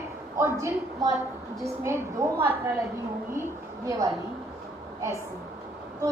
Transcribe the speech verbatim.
और जिन जिसमें दो मात्रा लगी होंगी ये वाली ऐसे।